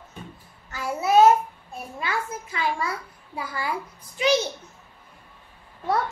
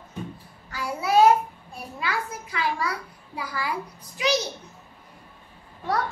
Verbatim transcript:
I live in Ras Al Khaimah, Nahan Street. Welcome